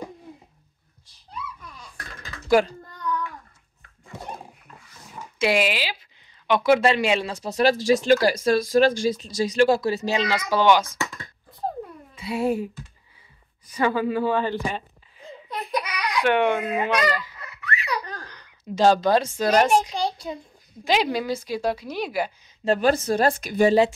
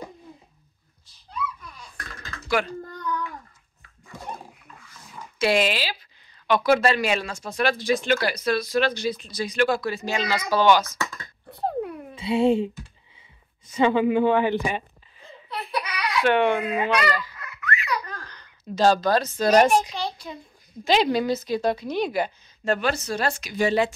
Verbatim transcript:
Good. Taip. O kur dar mėlynas? Pasurask žaisliuką, surask žaisliuką, kuris mėlynas spalvos. Taip. Šaunuolė. Šaunuolė. Dabar surask... Taip, Mimi skaito knygą. Dabar surask violetinį.